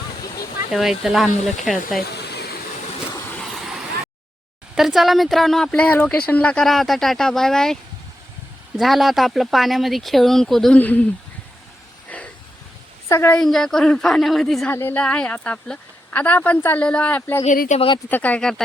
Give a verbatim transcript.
तेव्हा इथं लहान मुलं खेळतायत. तर चला मित्रांनो, आपल्या ह्या लोकेशनला करा आता टाटा बाय बाय. झालं आता आपलं पाण्यामध्ये खेळून कुदून सगळं एन्जॉय करून पाण्यामध्ये झालेलं आहे आता आपलं. आता आपण चाललेलो आहे आपल्या घरी. ते बघा तिथं काय करताय.